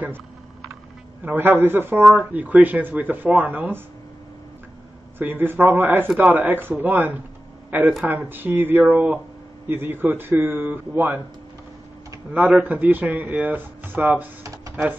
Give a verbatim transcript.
And we have these four equations with the four unknowns. So in this problem, s dot x one at a time t zero is equal to one. Another condition is subs s